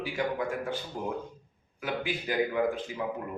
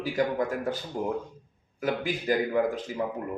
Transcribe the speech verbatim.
di kabupaten tersebut lebih dari dua ratus lima puluh